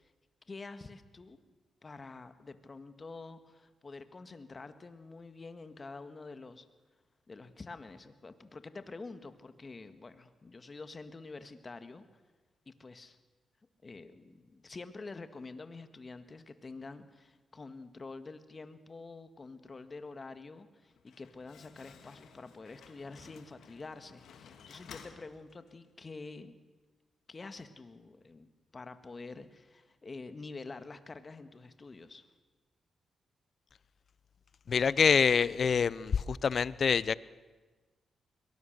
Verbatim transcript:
¿Qué haces tú para de pronto poder concentrarte muy bien en cada uno de los, de los exámenes? ¿Por qué te pregunto? Porque, bueno, yo soy docente universitario y pues eh, siempre les recomiendo a mis estudiantes que tengan control del tiempo, control del horario y que puedan sacar espacios para poder estudiar sin fatigarse. Entonces yo te pregunto a ti, ¿qué, qué haces tú para poder eh, nivelar las cargas en tus estudios? Mira que eh, justamente ya